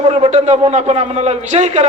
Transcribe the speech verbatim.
Button दाबून आपण आम्हाला विजयी करा.